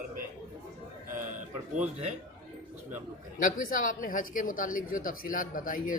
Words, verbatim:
में प्रपोज्ड है, उसमें हम लोग करेंगे। नकवी साहब, आपने हज के मुतालिक जो तफसीलात बताई है